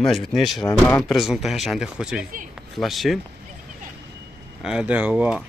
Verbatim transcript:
ما عجبتنيش، راه ما غنبريزونطيهاش عندي خوتي في لاشين. هذا هو